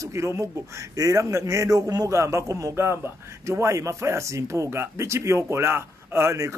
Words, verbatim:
tukira omuggo era ngenda okumugambako mugamba nti why mafaya simpuuga biki byokola